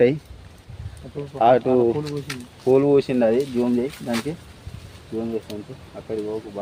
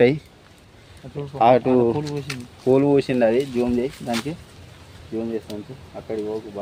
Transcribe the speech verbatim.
అటు పూలు పూసింది అది జూమ్ చేసి దానికి జూమ్ చేస్తాను అక్కడికి పోకు